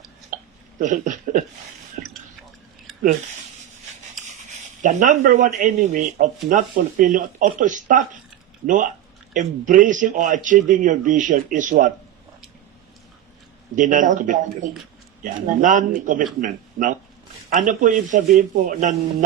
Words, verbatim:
The number one enemy of not fulfilling or to stop no embracing or achieving your vision is what? The non-commitment. Yeah, non-commitment, no? Ano po ibig sabihin po ng